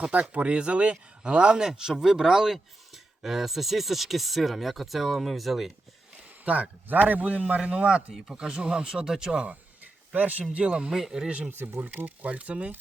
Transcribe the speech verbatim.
отак порізали. Головне, щоб ви брали е, сосисочки з сиром, як оце ми взяли. Так, зараз будемо маринувати і покажу вам, що до чого. Першим ділом ми ріжемо цибульку кольцями.